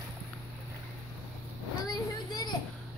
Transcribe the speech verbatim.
Mommy, who did it?